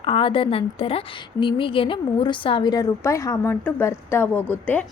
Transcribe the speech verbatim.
ಆದ ನಂತರ ನಿಮಗೇ ಮೂರು ಸಾವಿರ ರೂಪಾಯಿ ಅಮೌಂಟು ಬರ್ತಾ ಹೋಗುತ್ತೆ.